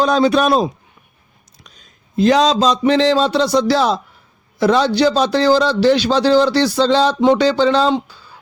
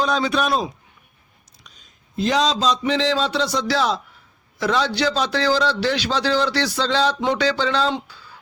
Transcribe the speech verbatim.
बोला मित्रांनो, या बातमीने मात्र सध्या राज्य पातळीवर देश पातळीवरती सगळ्यात मोठे परिणाम